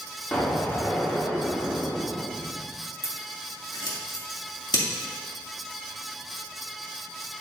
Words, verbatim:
(no speech)